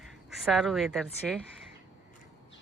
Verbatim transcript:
સારું વેધર છે.